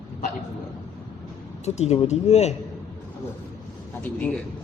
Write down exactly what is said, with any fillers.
empat ribu. Tu tiga puluh tiga eh? Apa? Ha, tiga puluh tiga.